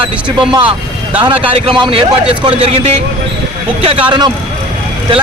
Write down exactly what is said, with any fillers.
దిష్టి బొమ్మ దహన కార్యక్రమాన్ని ఏర్పాటు చేసుకోవడం జరిగింది. ముఖ్య కారణం